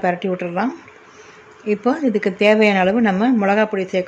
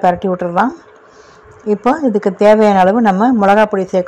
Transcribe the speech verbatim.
பரட்டி விட்டுறலாம். இப்போ இதுக்கு தேவையான அளவு நம்ம மிளகாய் பொடி சேர்க்க